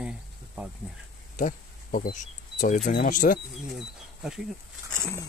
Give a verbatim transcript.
Nie, wypadniesz. Tak? Pokaż. Co, jedzenie masz ty? Nie.